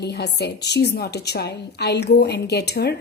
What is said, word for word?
હશે. She is not a child. I'll go and get her